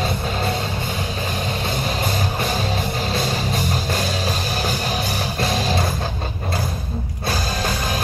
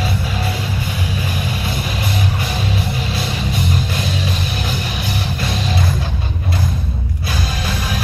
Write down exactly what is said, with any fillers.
(no speech)